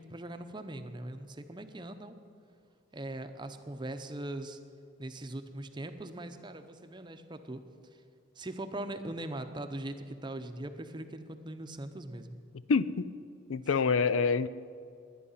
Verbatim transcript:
para jogar no Flamengo, né? Eu não sei como é que andam é, as conversas nesses últimos tempos, mas, cara, eu vou ser bem honesto para tu. Se for para o Neymar tá do jeito que tá hoje em dia, eu prefiro que ele continue no Santos mesmo. Então, é, é